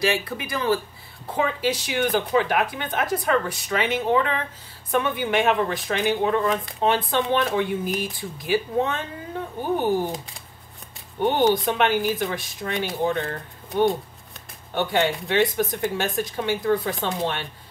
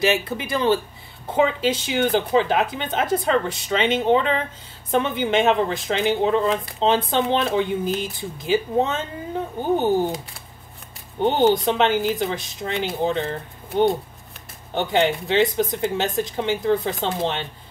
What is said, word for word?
They could be dealing with court issues or court documents. I just heard restraining order. Some of you may have a restraining order on, on someone, or you need to get one. Ooh. Ooh, somebody needs a restraining order. Ooh. Okay, very specific message coming through for someone.